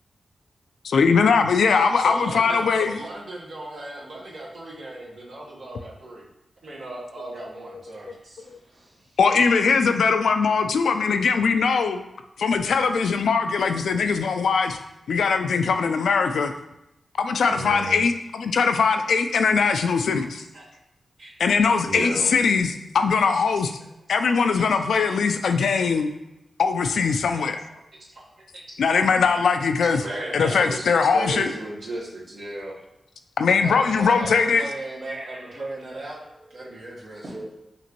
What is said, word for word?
So even out, but yeah, I would, I would find a way. London don't have. London got three games, and the underdog got three. I mean, uh, uh got one. So. Or even here's a better one, Maul, too. I mean, again, we know from a television market, like you said, niggas gonna watch. We got everything covered in America. I would try to find eight. I would try to find eight international cities, and in those eight cities, I'm gonna host. Everyone is gonna play at least a game overseas somewhere. Now, they might not like it because it affects their home shit. Logistics, yeah. I mean, bro, you rotate it.